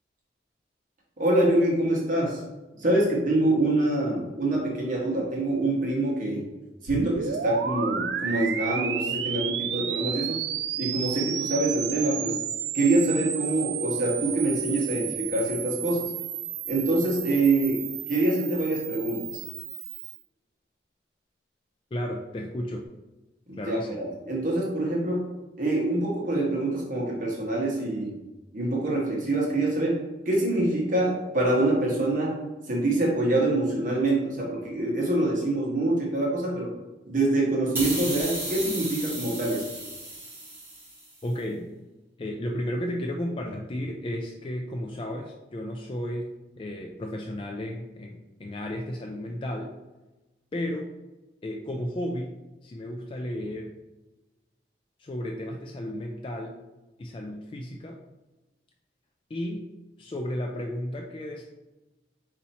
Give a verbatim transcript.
Hola Yuri, ¿cómo estás? Sabes que tengo una, una pequeña duda. Tengo un primo que siento que se está como, como aislando, no sé si tenga algún tipo de problemas de eso. Y como sé que tú sabes del tema, pues quería saber cómo, o sea, tú que me enseñes a identificar ciertas cosas. Entonces, eh, quería hacerte varias preguntas. Claro, te escucho, claro que Ya, sí. verás. Entonces, por ejemplo, eh, un poco por preguntas como que personales y, y un poco reflexivas, quería saber qué significa para una persona sentirse apoyado emocionalmente. O sea, porque eso lo decimos mucho y toda la cosa, pero desde el conocimiento real, ¿qué significa como tal eso? Ok, eh, lo primero que te quiero compartir es que, como sabes, yo no soy eh, profesional en, en- en áreas de salud mental, pero eh, como hobby sí me gusta leer sobre temas de salud mental y salud física y sobre la pregunta que